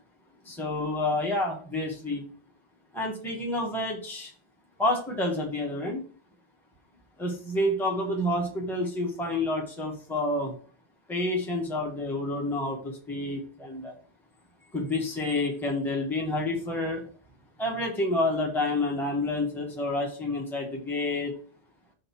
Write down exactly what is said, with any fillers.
So uh, yeah, basically. And speaking of which, hospitals at the other end. If we talk about hospitals, you find lots of uh, patients out there who don't know how to speak and uh, could be sick, and they'll be in hurry for everything all the time, and ambulances are rushing inside the gate.